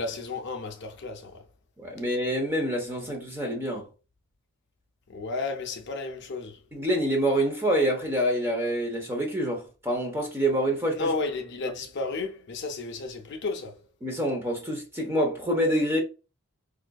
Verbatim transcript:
La saison un, masterclass en vrai. Ouais, mais même la saison cinq tout ça, elle est bien. Ouais, mais c'est pas la même chose. Glenn, il est mort une fois et après, il a, il a, il a survécu, genre. Enfin, on pense qu'il est mort une fois, je sais pas. Non, ouais, il, est- il a disparu, mais ça, c'est ça, c'est plus tôt, ça. Mais ça, on pense tous. Tu sais que moi, premier degré.